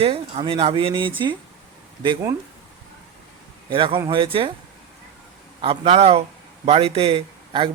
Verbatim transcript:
আমি নামিয়ে নিয়েছি, দেখুন এরকম হয়েছে। আপনারাও বাড়িতে